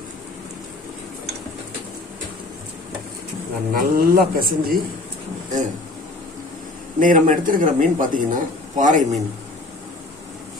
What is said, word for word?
நல்லா பிசைஞ்சு இன்னைக்கு நம்ம எடுத்துருக்கிற மீன் பாத்தீங்கன்னா பாறை மீன்.